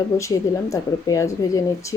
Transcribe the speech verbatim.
বসিয়ে দিলাম, তারপরে পেঁয়াজ ভেজে নিচ্ছি।